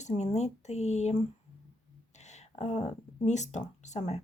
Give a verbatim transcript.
змінити місто саме.